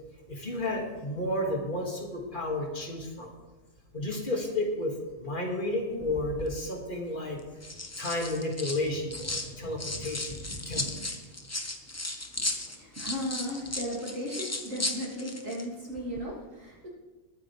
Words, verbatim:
If you had more than one superpower to choose from, would you still stick with mind reading, or does something like time manipulation or teleportation tempt Uh, teleportation definitely tempts me, you know.